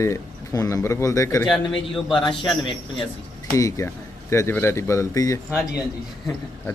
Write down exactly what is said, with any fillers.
ਤੇ phone number ਬੋਲ ਦੇ ਕਰੇ ਪਚਾਨਵੇਂ ਜ਼ੀਰੋ ਬਾਰਾਂ ਛਿਆਨਵੇਂ ਇੱਕ ਪਚਾਸੀ। ਠੀਕ ਆ। ਤੇ ਅੱਜ ਵੈਰਾਈਟੀ ਬਦਲਤੀ ਜੇ? ਹਾਂਜੀ ਹਾਂਜੀ।